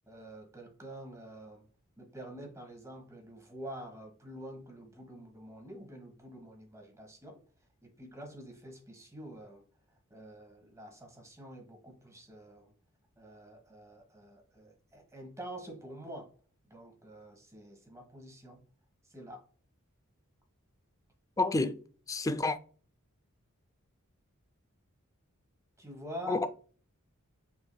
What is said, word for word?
Euh, quelqu'un euh, me permet par exemple de voir plus loin que le bout de, de mon nez ou bien le bout de mon imagination. Et puis grâce aux effets spéciaux, euh, euh, la sensation est beaucoup plus euh, euh, euh, euh, intense pour moi. Donc euh, c'est ma position, c'est là. Ok, c'est comme... Tu vois,